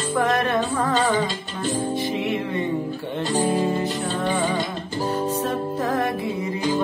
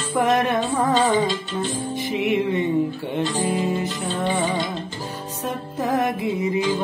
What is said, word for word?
परमात्मा श्री वेंकटेश सप्तगिरि।